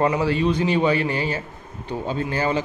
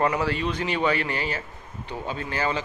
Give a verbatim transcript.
और मतलब यूज़ ही नहीं हुआ, ये नया ही है। तो अभी नया वाला